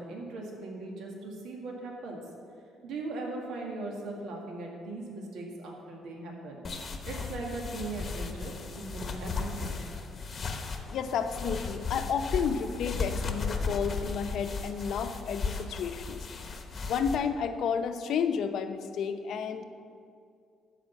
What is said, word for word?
interestingly just to see what happens. Do you ever find yourself laughing at these mistakes after they happen? It's like a teeny adventure in everything. Yes, absolutely. I often replay texting the calls in my head and laugh at the situations. One time I called a stranger by mistake and